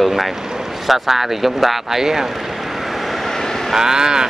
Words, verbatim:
Đường này xa xa thì chúng ta thấy à